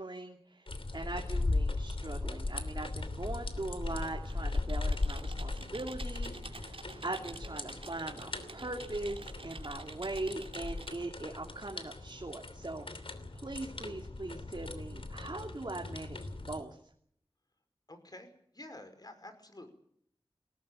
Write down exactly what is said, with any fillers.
And I do mean struggling. I mean, I've been going through a lot, trying to balance my responsibilities. I've been trying to find my purpose and my way, and it, it, I'm coming up short. So please, please, please tell me, how do I manage both? Okay. Yeah, yeah, absolutely.